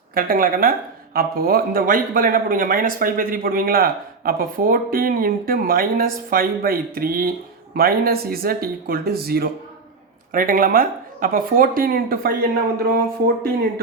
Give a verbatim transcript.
கரெக்டுங்களா கண்ணா? அப்போது இந்த ஒய்க்கு பதில் என்ன போடுவீங்க? மைனஸ் ஃபைவ் பை த்ரீ போடுவீங்களா? அப்போ fourteen into minus five by three minus Z equal to zero. ரைட்டுங்களாம்மா? அப்போ ஃபோர்டீன் இன்ட்டு ஃபைவ் என்ன வந்துடும்? Fourteen into